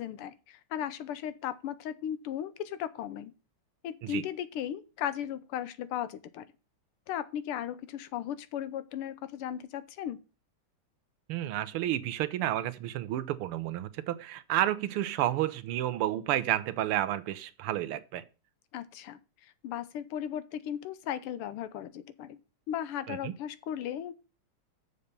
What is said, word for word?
দেয় আর আশেপাশের তাপমাত্রা কিন্তু কিছুটা কমে। এই জি। তিনটে দিকেই কাজের উপকার আসলে পাওয়া যেতে পারে। তা আপনি কি আরো কিছু সহজ পরিবর্তনের কথা জানতে চাচ্ছেন? হুম, আসলে এই বিষয়টি না আমার কাছে ভীষণ গুরুত্বপূর্ণ মনে হচ্ছে। তো আরো কিছু সহজ নিয়ম বা উপায় জানতে পারলে আমার বেশ ভালোই লাগবে। আচ্ছা, বাসের পরিবর্তে কিন্তু সাইকেল ব্যবহার করা যেতে পারে বা হুম, হাঁটার হুম। অভ্যাস করলে